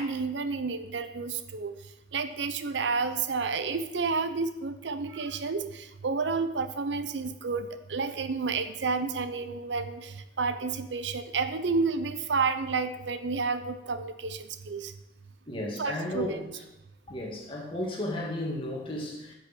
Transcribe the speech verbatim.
and even in interviews too. Like they should have so- if they have these good communications, overall performance is good, like in my exams and in when participation, everything will be fine, like when we have good communication skills Yes, for and you know, students. yes, and also have you noticed